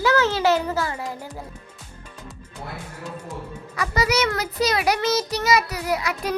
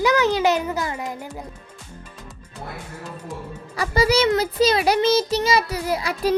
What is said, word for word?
നല്ല ഭംഗിയുണ്ടായിരുന്നു കാണാൻ. അപ്പൊ ഉമ്മച്ചി ഇവിടെ മീറ്റിംഗ് അറ്റൻഡ്